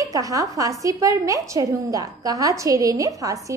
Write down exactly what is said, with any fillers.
कहा फांसी पर मैं चढ़ूंगा। कहा शेरे ने फांसी